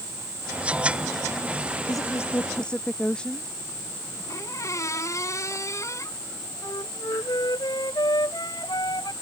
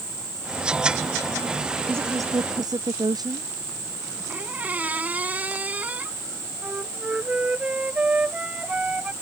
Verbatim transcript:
Is it just the Pacific Ocean?